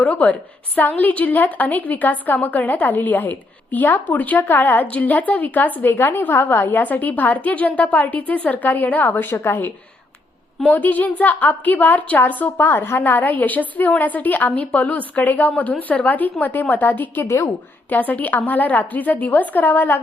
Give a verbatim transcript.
बरोबर सांगली जिल्ह्यात अनेक विकास कामं करण्यात आलेली आहेत। या पुढच्या काळात जिल्ह्याचा विकास वेगाने व्हावा यासाठी भारतीय जनता पार्टीचे सरकार येणं आवश्यक आहे। मोदीजींचा आपकी बार चार सौ पार हा नारा यशस्वी होण्यासाठी आम्ही पलूस कडेगाव मधून सर्वाधिक मते मताधिक्य देऊ, त्यासाठी आम्हाला रात्रीचा दिवस करावा लागेल।